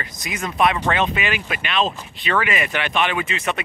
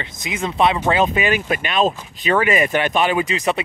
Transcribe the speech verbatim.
Season five of rail fanning, but now here it is, and I thought I would do something